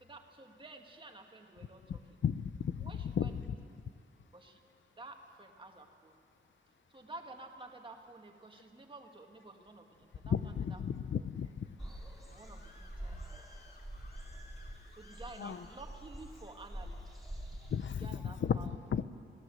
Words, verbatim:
So that so then she and her friend were not talking. When she went in, but she that friend has her phone. So that girl now planted that phone there because she's neighbor with her neighbors with one of the interns. Now planted that phone. One of the interns. So the guy now, luckily for analysts, the guy now found